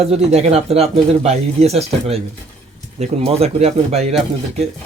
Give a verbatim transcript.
যদি দেখেন আপনারা আপনাদের বাইরে দিয়ে চেষ্টা করাইবেন। দেখুন মজা করে আপনার বাইরে আপনাদেরকে